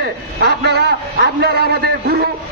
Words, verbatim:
আপনারা আপনারা আমাদের গুরু।